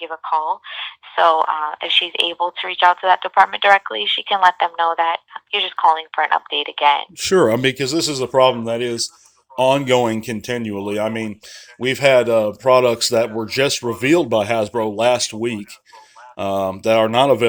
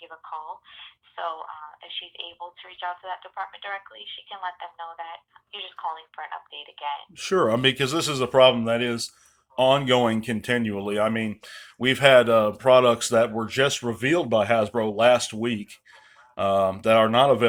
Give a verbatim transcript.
give a call. So uh, if she's able to reach out to that department directly, she can let them know that you're just calling for an update again. Sure. I mean, because this is a problem that is ongoing continually. I mean, we've had uh, products that were just revealed by Hasbro last week um, that are not available